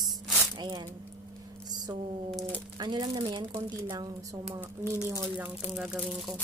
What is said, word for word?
Ayan. So, ano lang naman yan, konti lang. So, mga mini haul lang itong gagawin ko.